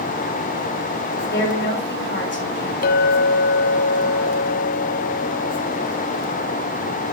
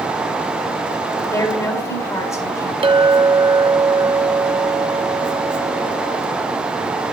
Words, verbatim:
There were no theme parks in Canada.